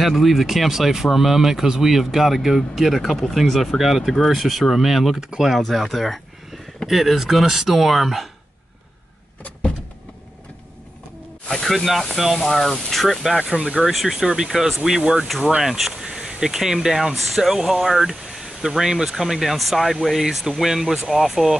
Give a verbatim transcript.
Had to leave the campsite for a moment because we have got to go get a couple things I forgot at the grocery store. Man, look at the clouds out there. It is gonna storm. I could not film our trip back from the grocery store because we were drenched. It came down so hard. The rain was coming down sideways. The wind was awful.